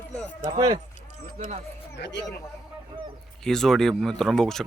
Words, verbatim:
ही जोडी मित्रांनो बघू शकता.